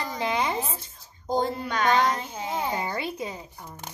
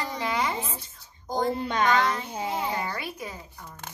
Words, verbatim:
nest on my head. Very good. On